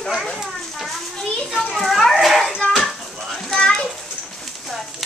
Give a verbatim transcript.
Please don't worry.